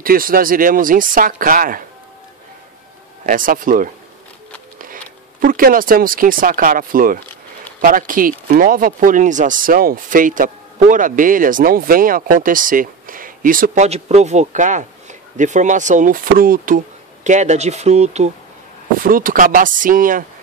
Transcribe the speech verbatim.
Isso nós iremos ensacar essa flor. Por que nós temos que ensacar a flor? Para que nova polinização feita por abelhas não venha a acontecer. Isso pode provocar deformação no fruto, queda de fruto, fruto cabacinha,